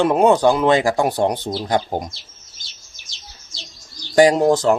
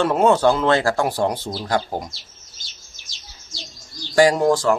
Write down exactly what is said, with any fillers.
ต้นบักโม่สองหน่วยก็ต้องสองศูนย์ครับผมแตงโมสอง